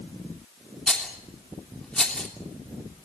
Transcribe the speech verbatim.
(no speech)